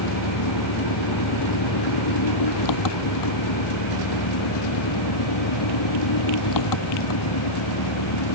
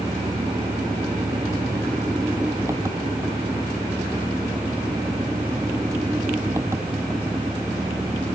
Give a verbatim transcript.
(no speech)